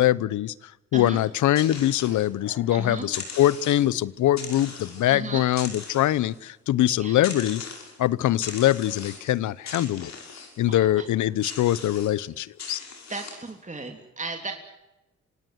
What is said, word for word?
celebrities who are not trained to be celebrities, who don't have the support team, the support group, the background, the training to be celebrities, are becoming celebrities and they cannot handle it in their and it destroys their relationships. That's so good. Uh, that